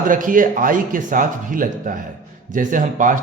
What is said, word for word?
रखिए आई के साथ भी लगता है, जैसे हम पास्ट